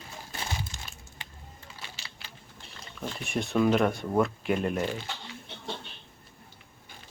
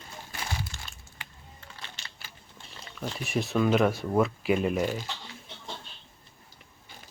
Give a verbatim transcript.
अतिशय सुंदर असं वर्क केलेलं आहे.